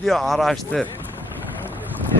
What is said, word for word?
diyor, araştır.